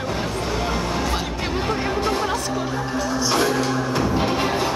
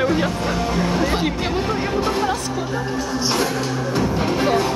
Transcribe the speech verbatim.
Eu, já... eu, eu, não tô, eu não tô pra as contas.